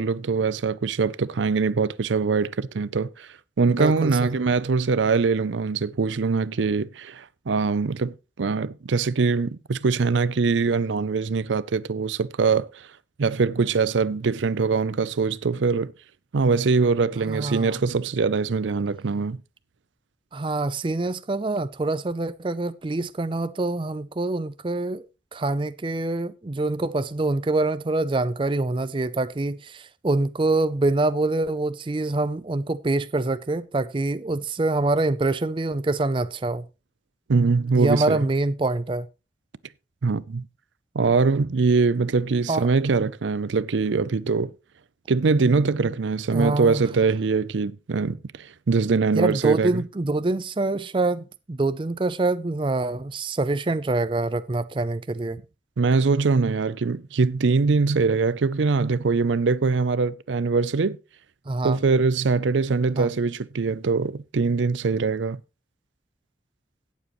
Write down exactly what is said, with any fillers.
लोग तो ऐसा कुछ अब तो खाएंगे नहीं, बहुत कुछ अवॉइड करते हैं, तो उनका हूँ बिल्कुल ना सही। कि मैं थोड़ी सी राय ले लूँगा, उनसे पूछ लूँगा कि आ, मतलब आ, जैसे कि कुछ कुछ है ना कि नॉन वेज नहीं खाते, तो वो सबका या फिर कुछ ऐसा डिफरेंट होगा उनका सोच, तो फिर हाँ वैसे ही वो रख लेंगे। सीनियर्स को हाँ सबसे ज़्यादा इसमें ध्यान रखना होगा। हाँ, सीनियर्स का ना थोड़ा सा लाइक अगर प्लीज करना हो तो हमको उनके खाने के, जो उनको पसंद हो उनके बारे में थोड़ा जानकारी होना चाहिए, ताकि उनको बिना बोले वो चीज़ हम उनको पेश कर सके, ताकि उससे हमारा इम्प्रेशन भी उनके सामने अच्छा हो। हम्म, वो ये भी हमारा सही। मेन पॉइंट है। हाँ, और ये मतलब कि और समय क्या रखना है, मतलब कि अभी तो कितने दिनों तक रखना है? समय तो वैसे तय ही है कि अ, दस दिन यार एनिवर्सरी दो दिन, रहेगा। दो दिन से शायद, दो दिन का शायद सफिशिएंट रहेगा रखना प्लानिंग के लिए। मैं सोच रहा हूँ ना यार कि ये तीन दिन सही रहेगा, क्योंकि ना देखो ये मंडे को है हमारा एनिवर्सरी, तो हाँ फिर सैटरडे संडे तो हाँ ऐसे भी छुट्टी है, तो तीन दिन सही रहेगा।